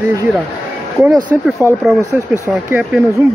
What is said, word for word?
girar. Como eu sempre falo para vocês, pessoal, aqui é apenas um